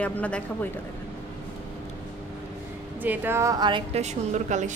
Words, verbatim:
আমরা দেখাবো এটা দেখেন যে এটা আরেকটা সুন্দর কালেকশন